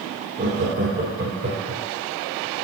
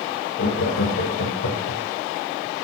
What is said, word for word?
(no speech)